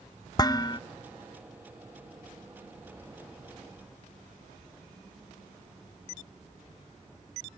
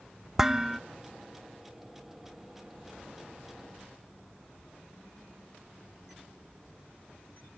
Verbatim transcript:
(no speech)